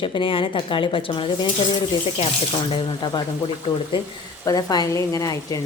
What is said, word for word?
പിന്നെ ഞാൻ തക്കാളി പച്ചമുളക് പിന്നെ ചെറിയൊരു പീസ് ക്യാപ്സിക്കം ഉണ്ടായിരുന്നു കേട്ടോ. അപ്പോൾ അതും കൂടി ഇട്ട് കൊടുത്ത് അപ്പോൾ അത് ഫൈനലി ഇങ്ങനെ ആയിട്ടുണ്ട്.